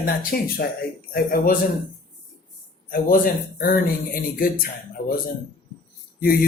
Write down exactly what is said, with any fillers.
not changed. So I, I, I wasn't I wasn't earning any good time. I wasn't you you